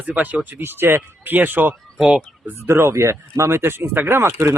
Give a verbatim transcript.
nazywa się oczywiście Pieszo po zdrowie. Mamy też Instagrama, który